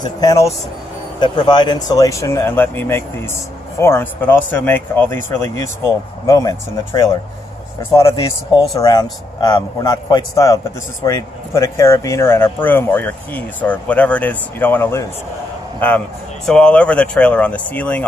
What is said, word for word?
panels that provide insulation and let me make these forms, but also make all these really useful moments in the trailer. There's a lot of these holes around. Um, we're not quite styled, but this is where you put a carabiner and a broom or your keys or whatever it is you don't want to lose. Um, so all over the trailer, on the ceiling,